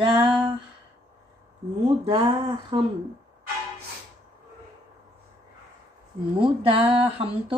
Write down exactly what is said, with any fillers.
Da, mudaham. Mudaham to